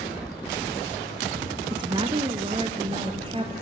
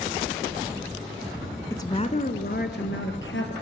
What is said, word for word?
It's rather a large amount of travel.